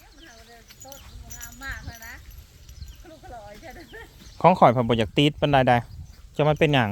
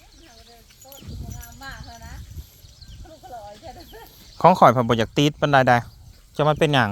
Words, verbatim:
ของข่อยผัดบ่อยากติดปานใดๆจะมันเป็นหยัง